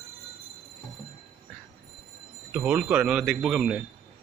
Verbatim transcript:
একটু হোল্ড করেন, নাহলে দেখবো কেমনে।